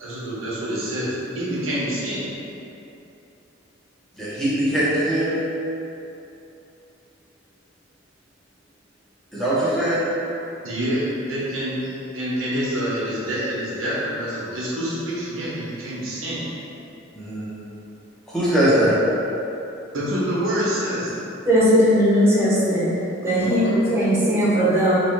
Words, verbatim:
That's what the, that's what it says. He became sin. That he became sin? Is that what you said? Yeah. In in in, in his uh in his death in his death and resurrection, his crucifixion. Yeah, he became sin. Mm-hmm. Who says that? That's what the word says. It says it in the New Testament that he became sin for them